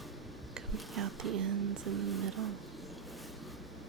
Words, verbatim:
coating out the ends in the middle.